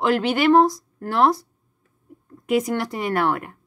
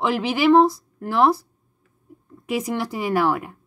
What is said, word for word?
olvidémonos qué signos tienen ahora.